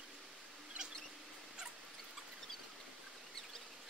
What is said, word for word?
(no speech)